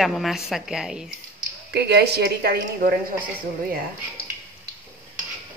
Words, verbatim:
Kita mau masak guys. Oke guys, jadi kali ini goreng sosis dulu ya.